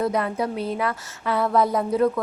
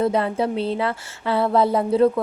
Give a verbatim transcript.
దాంతో మీనా వాళ్ళందరూ